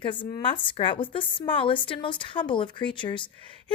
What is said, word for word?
because Muskrat was the smallest and most humble of creatures.